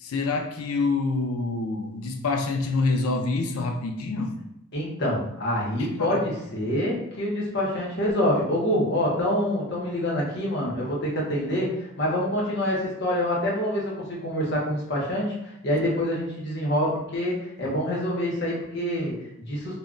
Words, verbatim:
Será que o despachante não resolve isso rapidinho? Então, aí pode ser que o despachante resolve. Ô, Gu, ó, tão, tão me ligando aqui, mano. Eu vou ter que atender, mas vamos continuar essa história. Eu até vou ver se eu consigo conversar com o despachante e aí depois a gente desenrola, porque é bom resolver isso aí, porque disso